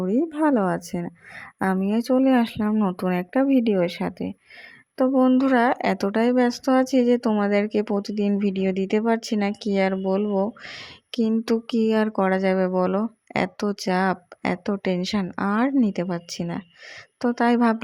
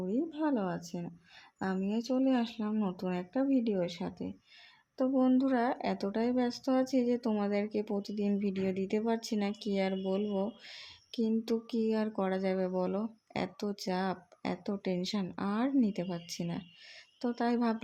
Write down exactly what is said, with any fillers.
করি ভালো আছেন। আমিও চলে আসলাম নতুন একটা ভিডিওর সাথে। তো বন্ধুরা, এতটাই ব্যস্ত আছি যে তোমাদেরকে প্রতিদিন ভিডিও দিতে পারছি না, কি আর বলবো। কিন্তু কি আর করা যাবে বলো, এত চাপ, এত টেনশন আর নিতে পারছি না। তো তাই ভাব